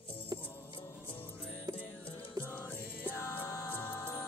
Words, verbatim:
Oh